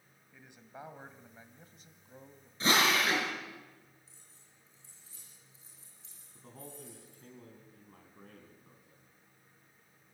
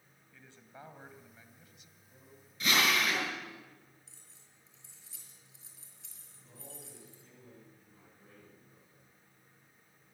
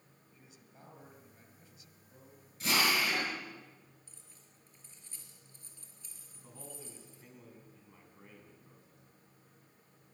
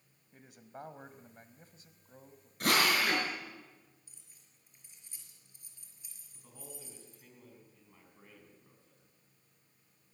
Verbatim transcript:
It is embowered in a magnificent grove of the whole thing is tingling in my brain.